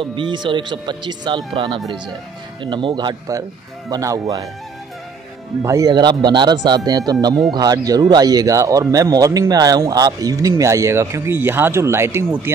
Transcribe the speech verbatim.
बीस और एक सौ पच्चीस साल पुराना ब्रिज है जो नमो घाट पर बना हुआ है। भाई अगर आप बनारस आते हैं तो नमो घाट ज़रूर आइएगा, और मैं मॉर्निंग में आया हूँ, आप इवनिंग में आइएगा, क्योंकि यहाँ जो लाइटिंग होती है